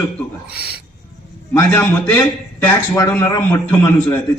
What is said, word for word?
शकतो का? माझ्या मते टॅक्स वाढवणारा मोठा माणूस राहते.